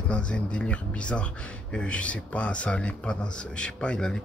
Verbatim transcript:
dans un délire bizarre. Euh, je sais pas, ça allait pas dans ce, je sais pas, il allait